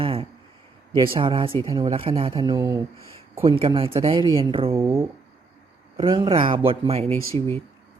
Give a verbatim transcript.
เดี๋ยวชาวราศีธนูลัคนาธนูคุณกำลังจะได้เรียนรู้เรื่องราวบทใหม่ในชีวิต